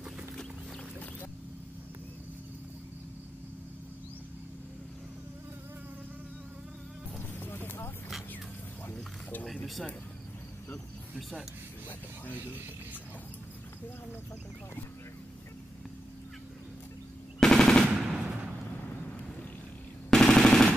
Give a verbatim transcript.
Hey, they're set. Yep, they're set. There you go. We don't have no fucking call.